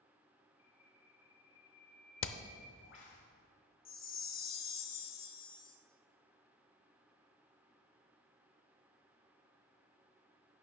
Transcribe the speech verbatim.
(no speech)